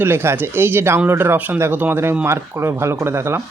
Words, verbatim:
লেখা আছে। এই যে ডাউনলোডের অপশন দেখো, তোমাদের আমি মার্ক করে ভালো করে দেখালাম।